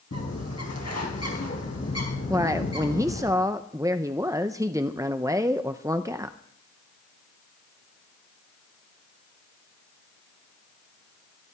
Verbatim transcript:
Why, when he saw where he was, he didn't run away or flunk out.